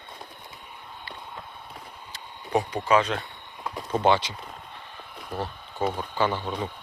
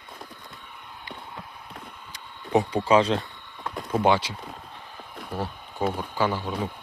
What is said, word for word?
покаже, побачимо. О, такого горбка нагорнув.